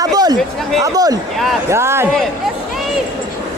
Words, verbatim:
Habol! Habol! Yan!